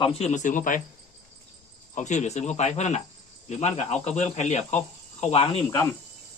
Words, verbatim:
ความชื้นมันซึมเข้าไปความชื้นเดี๋ยวซึมเข้าไปเพราะนั่นน่ะหรือมันก็เอากระเบื้องแผ่นเรียบเขาเขาวางนิ่มกำ